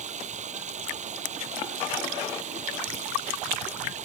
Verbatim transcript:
(no speech)